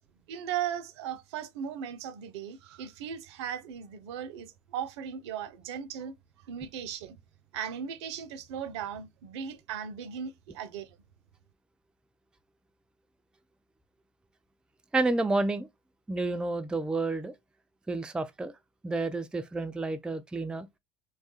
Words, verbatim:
In the uh, first moments of the day, it feels as if the world is offering you a gentle invitation, an invitation to slow down, breathe, and begin again. And in the morning, you you know, the world feels softer. The air is different, lighter, cleaner.